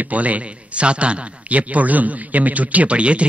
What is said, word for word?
போல சாத்தான் எப்பொழுதும் எம்மை சுற்றியபடியே